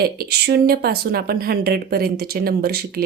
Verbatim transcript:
शून्यपासून आपण हंड्रेडपर्यंतचे नंबर शिकले.